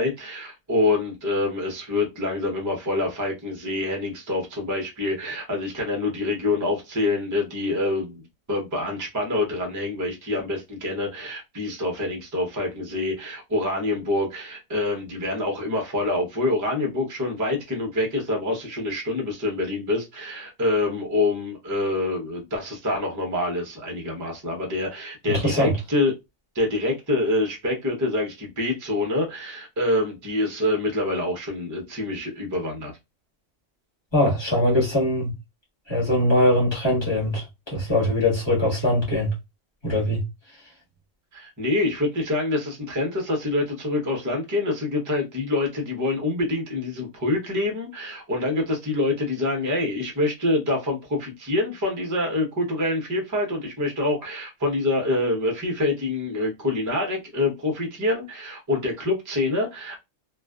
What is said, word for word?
Und ähm, es wird langsam immer voller. Falkensee, Hennigsdorf zum Beispiel. Also ich kann ja nur die Regionen aufzählen, äh, die äh, be- an Spandau dranhängen, weil ich die am besten kenne. Biesdorf, Hennigsdorf, Falkensee, Oranienburg. Ähm, die werden auch immer voller. Obwohl Oranienburg schon weit genug weg ist, da brauchst du schon eine Stunde, bis du in Berlin bist, ähm, um äh, dass es da noch normal ist, einigermaßen. Aber der, der Interessant. direkte der direkte äh, Speckgürtel, sage ich, die B-Zone, ähm, die ist äh, mittlerweile auch schon äh, ziemlich überwandert. Ah, scheinbar gibt es dann eher so einen neueren Trend eben, dass Leute wieder zurück aufs Land gehen. Oder wie? Nee, ich würde nicht sagen, dass es ein Trend ist, dass die Leute zurück aufs Land gehen. Es gibt halt die Leute, die wollen unbedingt in diesem Pulk leben. Und dann gibt es die Leute, die sagen, hey, ich möchte davon profitieren, von dieser äh, kulturellen Vielfalt und ich möchte auch von dieser äh, vielfältigen äh, Kulinarik äh, profitieren und der Clubszene.